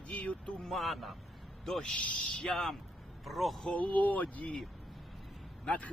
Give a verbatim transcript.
дію тумана, дощам, прохолоді,